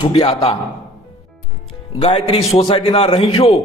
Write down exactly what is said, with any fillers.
છૂટ્યા હતા. ગાયત્રી સોસાયટીના રહીશો